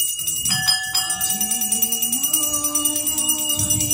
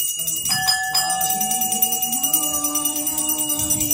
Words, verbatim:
(no speech)